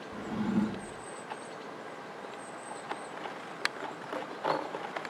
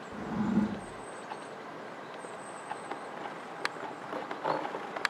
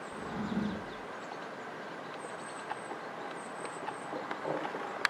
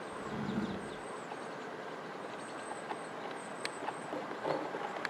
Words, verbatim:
(no speech)